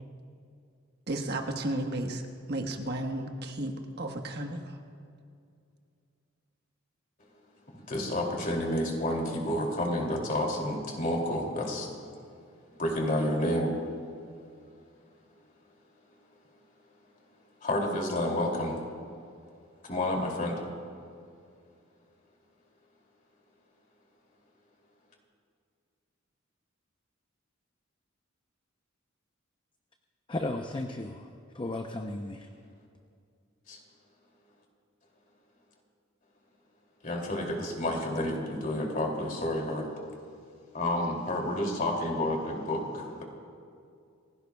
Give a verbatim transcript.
This opportunity base makes one keep overcoming. This opportunity makes one keep overcoming. That's awesome. Tomoko, that's breaking down your name. Heart of Islam, welcome. Come on up, my friend. Hello, thank you for welcoming me. Yeah, I'm trying to get this mic and then even doing it properly. Sorry, Hart. Um, Hart, we're just talking about a big book